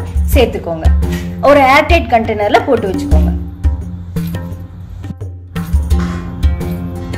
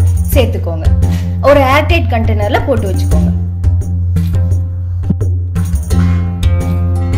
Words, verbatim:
சேர்த்துக்கோங்க. ஒரு ஏர்டைட் கண்டெய்னர்ல போட்டு வச்சுக்கோங்க.